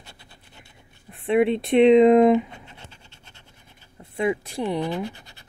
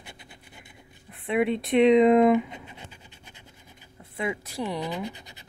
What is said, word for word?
a thirty-two, a thirteen,